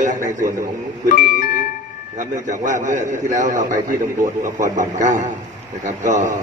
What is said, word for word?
ในส่วนของพื้นที่นี้นะครับเนื่องจากว่าเมื่ออาทิตย์ที่แล้วเราไปที่ตำรวจนครบาลเก้านะครับก็